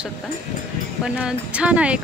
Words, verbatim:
शकता. पण छान आहे.